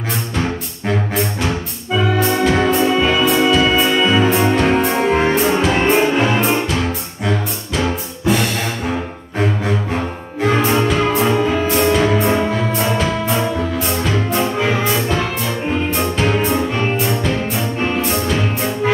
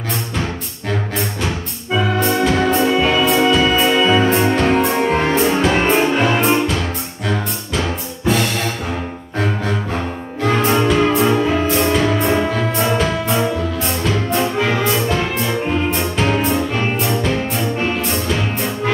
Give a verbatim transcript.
(no speech)